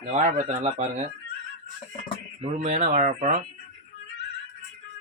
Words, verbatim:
இந்த வாழைப்பழத்தை நல்லா பாருங்கள், முழுமையான வாழைப்பழம்.